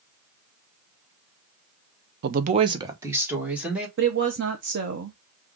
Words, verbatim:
Well, the boys got these stories, and they... But it was not so.